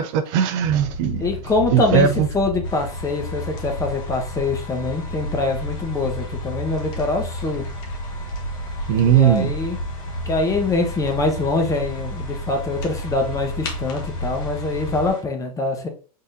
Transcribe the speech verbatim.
E como também, se for de passeio, se você quiser fazer passeios também, tem praias muito boas aqui também no litoral sul. Hum. E aí, que aí, enfim, é mais longe, aí, de fato é outra cidade mais distante e tal, mas aí vale a pena, tá? Você